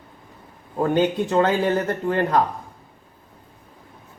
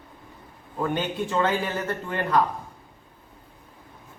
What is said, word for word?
और नेक की चौड़ाई ले लेते टू एंड हाफ।